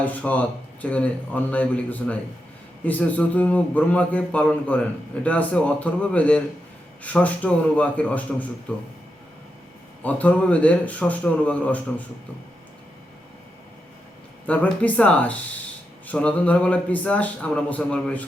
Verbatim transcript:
সৎ, সেখানে অন্যায় বলে কিছু নাই। ঈশ্বর চতুর্মুখ ব্রহ্মাকে পালন করেন। এটা আছে অথর্ববেদের ষষ্ঠ অনুবাকের অষ্টম সূক্ত। অথর্ববেদের ষষ্ঠ অনুবাকের অষ্টম সূক্ত। তারপরে পিশাচ, সনাতন ধর্ম বলে পিশাচ, আমরা মুসলমান বলি